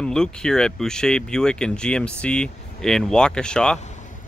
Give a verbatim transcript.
I'm Luke here at Boucher Buick and G M C in Waukesha.